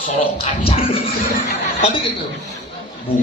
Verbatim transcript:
sorok kaca. Tapi gitu.